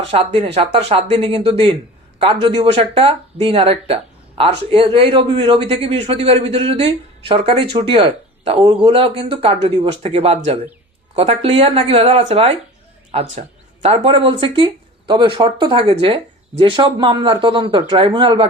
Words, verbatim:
সাত দিনে, সপ্তাহ সাত দিনে কিন্তু দিন, কার্য দিবস একটা, দিন আর একটা। আর এই রবি রবি থেকে বৃহস্পতিবারের ভিতরে যদি সরকারি ছুটি হয় তা ওগুলোও কিন্তু কার্য দিবস থেকে বাদ যাবে। কথা ক্লিয়ার নাকি ভেজাল আছে ভাই? আচ্ছা, তারপরে বলছে কি, তবে শর্ত থাকে যে যেসব মামলার তদন্ত ট্রাইব্যুনাল বা